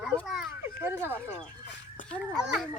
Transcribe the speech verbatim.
সরে যাবা তো সরে যাবা